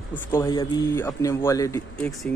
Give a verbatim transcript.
उसको भाई अभी अपने वाले एक सिंग